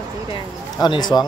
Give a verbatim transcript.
สีแดงเอานี่สอง